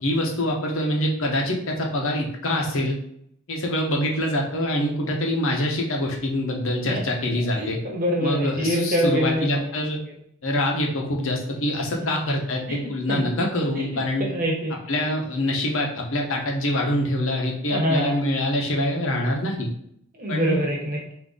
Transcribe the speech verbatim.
ही वस्तू वापरतोय म्हणजे कदाचित त्याचा पगार इतका असेल, हे सगळं बघितलं जातं आणि कुठेतरी माझ्याशी त्या गोष्टींबद्दल चर्चा केली जाते. बरोबर मग आहे. अ, ईर्ष्या वगैरे सुरुवातीला निर्माण तर होते. राग येतो खूप जास्त, की असं का करतायत? ही तुलना नका करू. कारण राइट, राइट. आपल्या नशिबात, आपल्या ताटात जे वाढून ठेवलं आहे, ते आपल्याला हां. मिळाल्याशिवाय राहणार नाही. पण बरोबर आहे की नक्की.